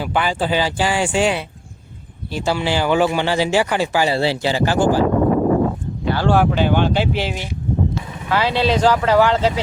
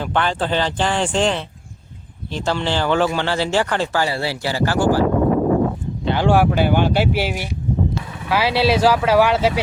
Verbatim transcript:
પાળ તો હેરા ચાય છે એ તમને વ્લોગમાં ના જઈને દેખાડીશ પાળે જઈને ક્યારે કાગો પાલ. હાલો આપણે વાળ કાપી આવી ફાઇનલી. જો આપણે વાળ કાપી